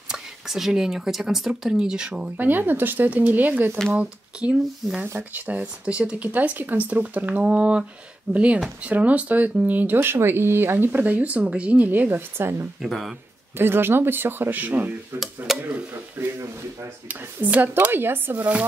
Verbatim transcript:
к сожалению, хотя конструктор не дешевый. Понятно, то, что это не Лего, это Mount King, да, так читается. То есть это китайский конструктор, но, блин, все равно стоит недешево, и они продаются в магазине Лего официальном. Да. То есть должно быть все хорошо. И позиционируют как премиум китайский конструктор. Зато я собрала